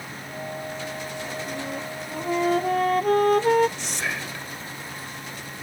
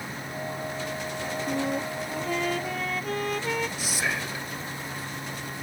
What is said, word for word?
Send.